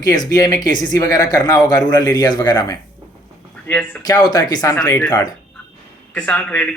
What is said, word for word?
कि एसबीआई में केसीसी वगैरह करना होगा रूरल एरियाज वगैरह में। Yes sir. क्या होता है किसान क्रेडिट कार्ड? किसान क्रेडिट